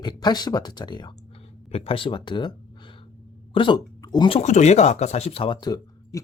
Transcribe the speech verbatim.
백팔십 와트짜리예요. 백팔십 와트. 그래서 엄청 크죠. 얘가 아까 사십사 와트.